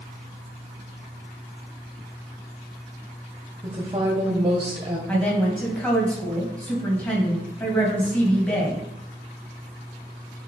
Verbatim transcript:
With the final most... Um, I then went to colored school, superintended by Reverend C B Bay.